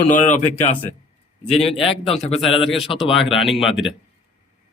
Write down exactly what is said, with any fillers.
নরের অপেক্ষা আছে, যে একদম থাকবে চার হাজার শতভাগ রানিং মাদিরা।